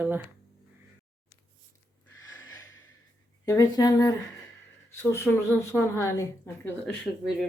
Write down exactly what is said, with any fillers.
Evet canlar, sosumuzun son hali. Arkadaşlar ışık veriyor.